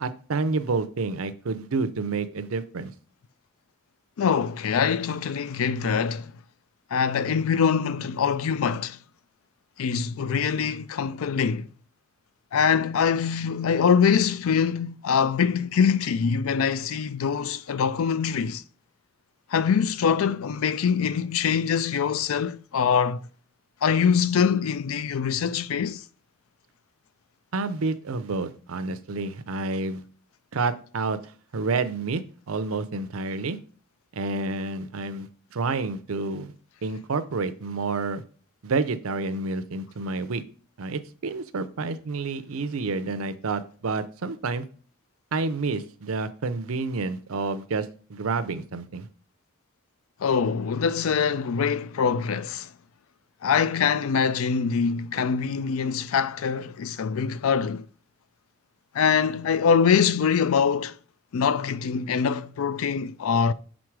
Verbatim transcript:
A tangible thing I could do to make a difference. Okay, I totally get that. And the environmental argument is really compelling. And I, f- I always feel a bit guilty when I see those documentaries. Have you started making any changes yourself, or are you still in the research phase? A bit of both, honestly. I cut out red meat almost entirely, and I'm trying to incorporate more vegetarian meals into my week. Uh, it's been surprisingly easier than I thought, but sometimes I miss the convenience of just grabbing something. Oh, that's a great progress. I can imagine the convenience factor is a big hurdle. And I always worry about not getting enough protein or